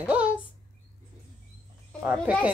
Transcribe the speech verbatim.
Goose. Or picking